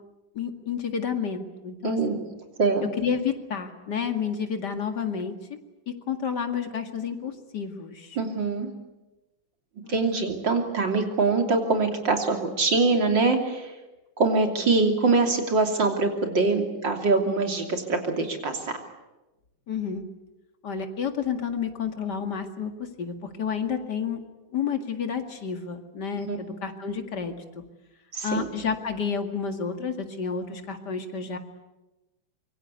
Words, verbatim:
en endividamento. Então, assim, Hum, eu sei. queria evitar, né, me endividar novamente e controlar meus gastos impulsivos. Uhum. Entendi. Então tá, me conta como é que tá a sua rotina, né, como é que como é a situação para eu poder, ah, ver algumas dicas para poder te passar. Uhum. Olha, eu tô tentando me controlar o máximo possível, porque eu ainda tenho uma dívida ativa, né, que é do Uhum. cartão de crédito. Hã, Sim. já paguei algumas outras, eu tinha outros cartões que eu já